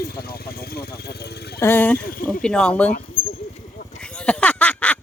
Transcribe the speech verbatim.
ขนมขนมโน่นทางแค่ไหนเออพี่น้องเบิ้ง